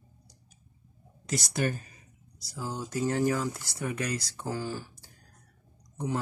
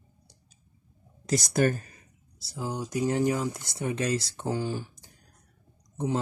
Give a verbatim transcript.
tester. So tingnan nyo ang tester guys kung gumagana.